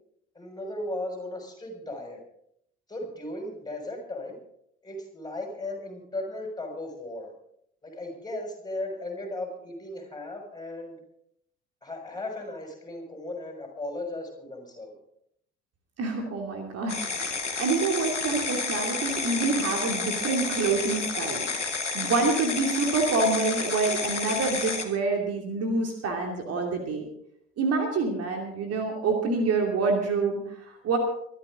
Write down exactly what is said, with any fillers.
Another was on a strict diet. So during desert time, it's like an internal tug of war. Like I guess they ended up eating half and ha- half an ice cream cone and apologized to themselves. Oh my god. And you know what? Some personalities even have a different clothing style. One could be super formal, while another just wear these loose pants all the day. Imagine, man, you know, opening your wardrobe.